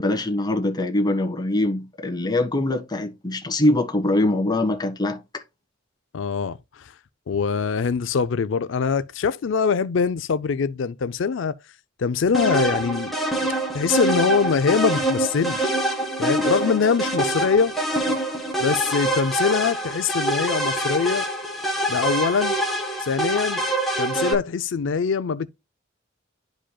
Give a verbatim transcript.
بلاش النهارده تقريبا يا ابراهيم، اللي هي الجمله بتاعت مش نصيبك يا ابراهيم عمرها ما كانت لك. اه. وهند صبري برضه، انا اكتشفت ان انا بحب هند صبري جدا. تمثيلها تمثيلها يعني تحس ان هو ما هي ما بتمثلش، يعني رغم ان هي مش مصرية بس تمثيلها تحس ان هي مصرية. ده اولا. ثانيا تمثيلها تحس ان هي ما